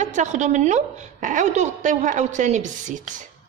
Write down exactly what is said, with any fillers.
تاخذوا منه عاودوا غطيوها عاوتاني بالزيت.